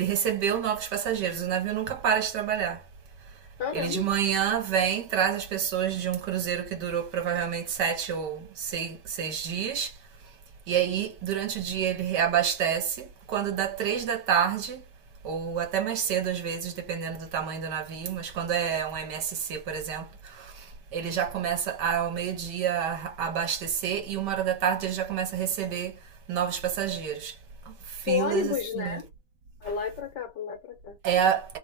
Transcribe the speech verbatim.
Ele recebeu novos passageiros, o navio nunca para de trabalhar. Uhum. Ele de manhã vem, traz as pessoas de um cruzeiro que durou provavelmente sete ou seis, seis dias. E aí, durante o dia, ele reabastece. Quando dá três da tarde, ou até mais cedo às vezes, dependendo do tamanho do navio, mas quando é um M S C, por exemplo, ele já começa ao meio-dia a abastecer e uma hora da tarde ele já começa a receber novos passageiros. Filas, ônibus, né? Vai lá e pra cá, vai lá e pra cá. É,